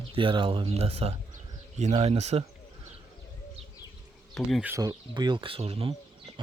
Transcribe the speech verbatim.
Diğer albümde ise yine aynısı. Bugünkü bu yılki sorunum